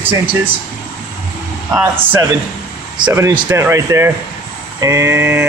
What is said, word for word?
six inches, uh, seven, seven inch dent right there, and